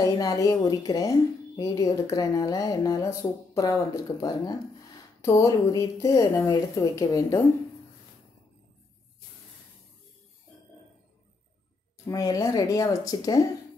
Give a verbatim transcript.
கைனாலேயே உரிக்கிறேன், video எடுக்கிறனால என்னால் சூப்பராக வந்திருக்கு பாருங்கள். தோல் உரித்து நம்ம எடுத்து வைக்க வேண்டும். நம்ம எல்லாம் ரெடியாக வச்சுட்டு